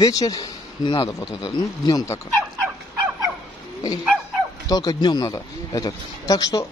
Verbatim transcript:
Вечер не надо вот это, ну, днем так. И только днем надо этот. Так что